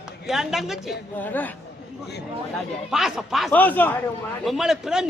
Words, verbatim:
என் தங்கச்சி பாசம் பாசம் உம்மளை